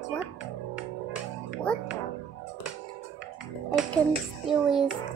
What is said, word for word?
What? What? I can steal his